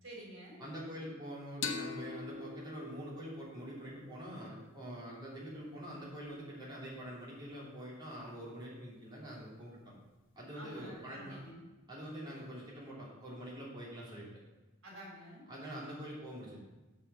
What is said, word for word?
சரிங்க. அந்த கோயிலுக்கு போணும் நம்ம வந்து கிட்டத்தட்ட ஒரு மூணு கோயில் போட்டு முடிவு பண்ணிட்டு போனோம். அ அந்த திண்டுக்கல் போனா, அந்த கோயில் வந்து கிட்டத்தட்ட அதே பன்னெண்டு மணிக்குள்ள போயிட்டோம். அவங்க ஒரு மணி வரைக்கும் இருந்தாங்க. அங்க கும்பிட்டுட்டோம். அது வந்து ஆஹா, பன்னெண்டு அருமைங்க. அது வந்து நாங்க கொஞ்சம் திட்டம் போட்டோம். ஒரு மணிக்குள்ள போய்க்கலாம்னு சொல்லிட்டு. அதாங்க. அதனால அந்த கோயிலுக்கு போ முடிஞ்சது.